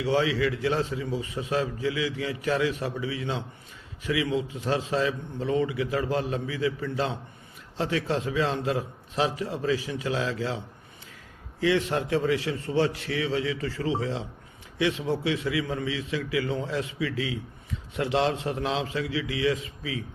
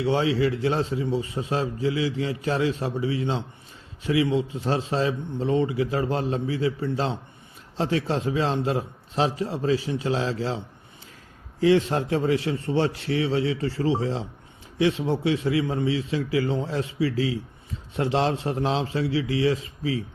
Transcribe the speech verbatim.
ਅਗਵਾਈ ਹੇਠ ਜ਼ਿਲ੍ਹਾ ਸ੍ਰੀ ਮੁਕਤਸਰ ਸਾਹਿਬ ਜ਼ਿਲ੍ਹੇ ਦੀਆਂ ਚਾਰੇ ਸਬ ਡਿਵੀਜ਼ਨਾਂ ਸ੍ਰੀ ਮੁਕਤਸਰ ਸਾਹਿਬ, ਮਲੋਟ, ਗਿੱਦੜਬਾਹਾ, ਲੰਬੀ ਦੇ ਪਿੰਡਾਂ ਅਤੇ ਕਸਬਿਆਂ ਅੰਦਰ ਸਰਚ ਆਪਰੇਸ਼ਨ ਚਲਾਇਆ ਗਿਆ। ਇਹ ਸਰਚ ਆਪਰੇਸ਼ਨ ਸੁਬਾਹ ਛੇ ਵਜੇ ਤੋਂ ਸ਼ੁਰੂ ਹੋਇਆ। ਇਸ ਮੌਕੇ ਸ੍ਰੀ Manmeet Singh Dhillon S P D, ਸਰਦਾਰ Satnam Singh ji D S P